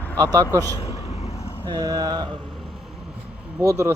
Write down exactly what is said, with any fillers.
а також е, водорослі.